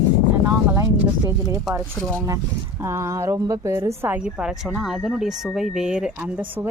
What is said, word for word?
நாங்கள்லாம் இந்த ஸ்டேஜ்லேயே பறிச்சிருவோங்க. ரொம்ப பெருசாகி பறிச்சோன்னா அதனுடைய சுவை வேறு. அந்த சுவை